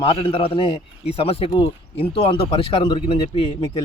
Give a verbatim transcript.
మాట్లాడిన తర్వాతనే ఈ సమస్యకు ఇంతో అంతో పరిష్కారం దొరికిందని చెప్పి మీకు